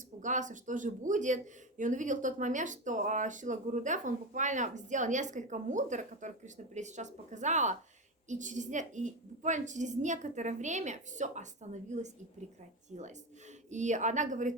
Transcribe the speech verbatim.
испугался, что же будет, и он увидел в тот момент, что а, Шрила Гурудев, он буквально сделал несколько мудр, которые Кришна Прия сейчас показала, и, через, и буквально через некоторое время все остановилось и прекратилось. И она говорит